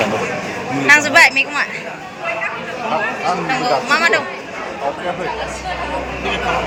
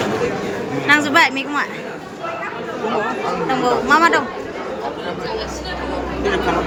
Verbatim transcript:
Đang vậy mấy không ạ? Đồng hồ, mà mà đồng.